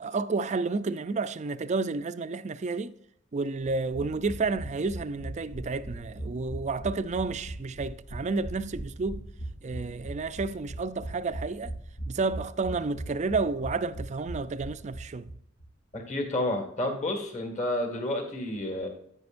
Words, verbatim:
اقوى حل ممكن نعمله عشان نتجاوز الازمه اللي احنا فيها دي، وال- والمدير فعلا هيذهل من النتائج بتاعتنا. و- واعتقد ان هو مش مش هيعاملنا بنفس الاسلوب آه، اللي انا شايفه مش الطف حاجه الحقيقه، بسبب اخطائنا المتكرره وعدم تفاهمنا وتجانسنا في الشغل. اكيد طبعا. طب بص انت دلوقتي